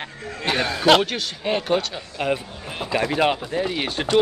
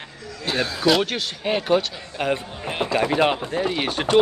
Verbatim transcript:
A gorgeous haircut of David Harper. There he is. The